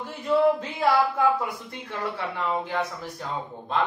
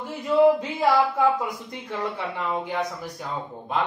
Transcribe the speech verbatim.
जो भी आपका प्रस्तुतिकरण करना हो गया समस्याओं को